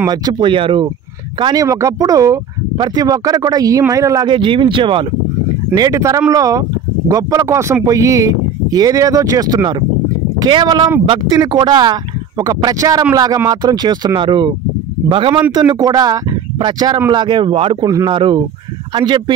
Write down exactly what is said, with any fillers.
మర్చిపోయారు. కానీ ఒకప్పుడు ప్రతి ఒక్కరు కూడా ఈ మహిళలాగే జీవించేవాళ్ళు. నేటి తరంలో గొప్పల కోసం పోయి ఏదేదో చేస్తున్నారు. కేవలం భక్తిని కూడా ఒక ప్రచారంలాగా మాత్రం చేస్తున్నారు. భగవంతుని కూడా ప్రచారంలాగే వాడుకుంటున్నారు అని చెప్పి